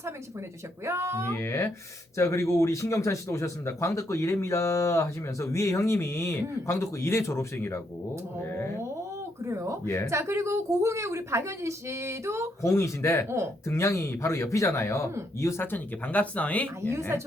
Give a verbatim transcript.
삼행시 보내주셨고요. 예. 자, 그리고 우리 신경찬 씨도 오셨습니다. 광덕고 일 회입니다 하시면서 위에 형님이 음. 광덕고 일 회 졸업생이라고. 네. 그래요? 예. 자, 그리고 고흥의 우리 박현진 씨도 고흥이신데 어. 등량이 바로 옆이잖아요. 음. 이웃 사촌님께 반갑습니다. 아, 이웃 사촌. 예.